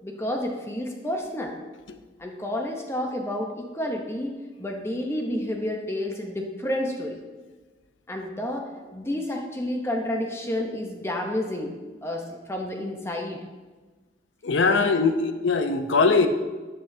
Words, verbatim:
because it feels personal. And college talk about equality, but daily behavior tells a different story. And the this actually contradiction is damaging us from the inside. Yeah, in, yeah, in college.